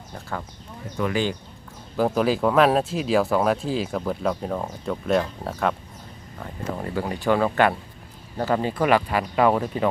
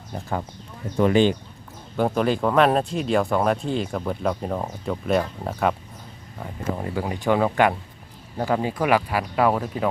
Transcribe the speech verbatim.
นะครับตัวเลขเบื้องตัวเลขประมาณนาทีเดียวสองนาทีก็เบิดเราพี่น้องจบแล้วนะครับพี่น้องในเบื้องในชมน้องกันนะครับนี่ก็หลักฐานเก่าด้วยพี่น้อง